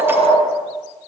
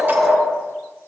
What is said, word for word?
(no speech)